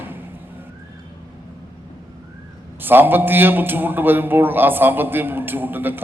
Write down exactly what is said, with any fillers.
സാമ്പത്തിക ബുദ്ധിമുട്ട് വരുമ്പോൾ ആ സാമ്പത്തിക ബുദ്ധിമുട്ടിന്റെ